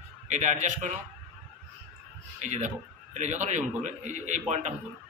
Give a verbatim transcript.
এটা অ্যাডজাস্ট করো, এই যে দেখো এটা যতটা জুম করবে এই যে এই পয়েন্টটা করবে